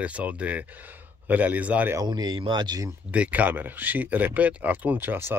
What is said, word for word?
sau de realizare a unei imagini de cameră. Și, repet, atunci s-a